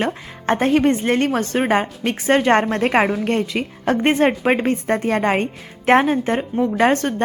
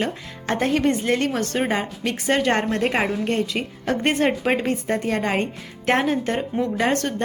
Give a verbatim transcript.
आता ही भिजलेली मसूर डाळ मिक्सर जारमध्ये काढून घ्यायची. अगदी झटपट भिजतात या डाळी. त्यानंतर मूग डाळ सुद्धा